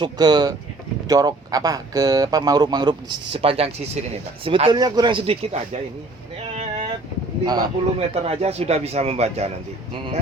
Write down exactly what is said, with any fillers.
masuk ke corok apa ke apa mangrove-mangrove sepanjang sisir ini, Pak? Sebetulnya kurang sedikit aja ini. lima puluh meter aja sudah bisa membaca nanti. Hmm.